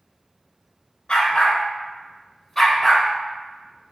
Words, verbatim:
(no speech)